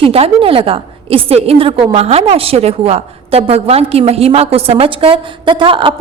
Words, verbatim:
टीका भी न लगा। इससे इंद्र को महान आश्चर्य हुआ। तब भगवान की महिमा को समझकर तथा